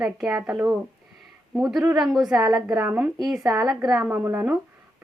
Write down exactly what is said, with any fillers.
ప్రఖ్యాతలు. ముదురు రంగు శాలగ్రామం. ఈ శాలగ్రామములను